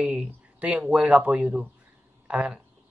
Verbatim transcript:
Estoy en huelga por YouTube. A ver,